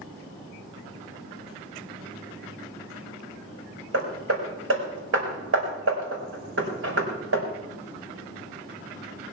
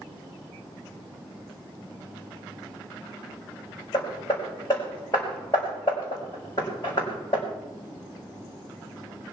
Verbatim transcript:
(no speech)